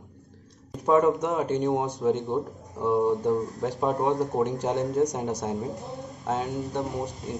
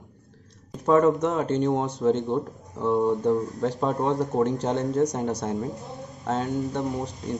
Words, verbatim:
Which part of the Ateneo was very good? Uh, the best part was the coding challenges and assignment, and the most